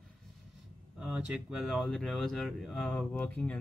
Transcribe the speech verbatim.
uh, check whether all the drivers are uh, working and